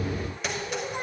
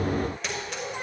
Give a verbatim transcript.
(no speech)